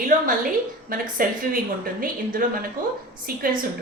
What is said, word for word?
ఇందులో మళ్ళీ మనకు సెల్ఫ్ వీవింగ్ ఉంటుంది, ఇందులో మనకు సీక్వెన్స్ ఉంటుంది.